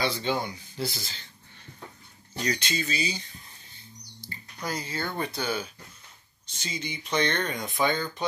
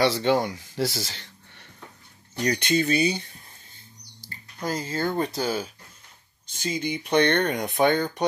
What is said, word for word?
How's it going? This is your T V right here with the C D player and a fireplace.